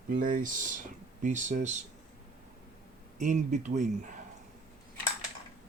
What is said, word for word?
place pieces in between